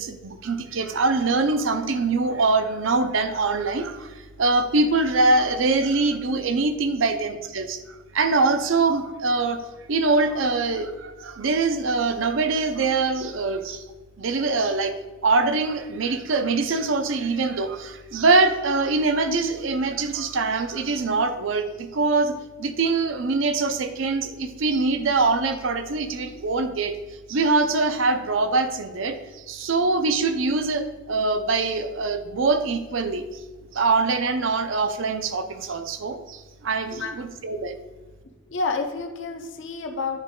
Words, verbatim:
booking tickets or learning something new or now done online. Uh, people ra- rarely do anything by themselves. And also, uh, you know, uh, there is uh, nowadays they are uh, deliver uh, like ordering medical medicines also, even though, but uh, in emergency emergency times it is not work, because within minutes or seconds if we need the online products it will won't get. We also have drawbacks in that, so we should use uh, by uh, both equally, online and non offline shoppings also, I would say that. Yeah, if you can see about